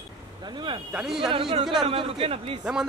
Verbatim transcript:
Janvi ma'am, Janvi जी, जानवी जी रुकिए ना, रुकिए ना प्लीज मैम।